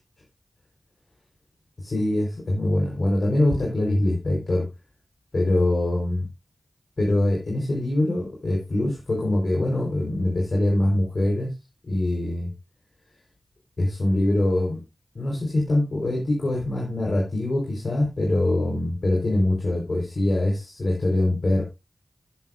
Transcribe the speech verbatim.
Sí, es, es muy buena. Bueno, también me gusta Clarice Lispector, pero, pero eh, en ese libro, eh, Flush, fue como que, bueno, eh, me empecé a leer más mujeres y es un libro, no sé si es tan poético, es más narrativo quizás, pero, pero tiene mucho de poesía. Es la historia de un perro